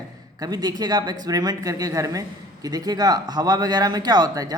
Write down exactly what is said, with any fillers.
कभी देखिएगा आप एक्सपेरिमेंट करके घर में कि देखिएगा हवा वगैरह में क्या होता है,